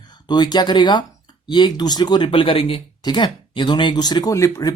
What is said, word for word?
तो ये क्या करेगा, ये एक दूसरे को रिपेल करेंगे, ठीक है, ये दोनों एक दूसरे को रिपेल